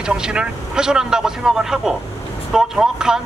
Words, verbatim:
정신을 훼손한다고 생각을 하고 또 정확한